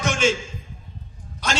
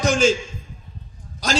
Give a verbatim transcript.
आणि